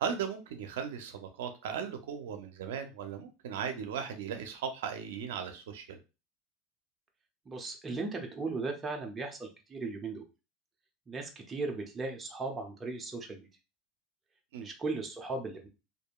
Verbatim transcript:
هل ده ممكن يخلّي الصداقات أقل قوة من زمان والّا ممكن عادي الواحد يلاقي صحاب حقيقيين على السوشيال؟ بُص، اللي أنت بتقوله ده فعلًا بيحصل كتير اليومين دول، ناس كتير بتلاقي صحاب عن طريق السوشيال ميديا، إمم. مش كل الصحاب اللي